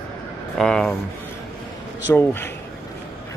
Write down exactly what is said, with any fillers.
Um, so